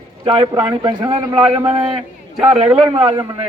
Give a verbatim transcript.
ਚਾਹੇ ਪੁਰਾਣੀ ਪੈਨਸ਼ਨ ਦੇ ਮੁਲਾਜ਼ਮ ਨੇ ਚਾਹੇ ਰੈਗੂਲਰ ਮੁਲਾਜ਼ਮ ਨੇ।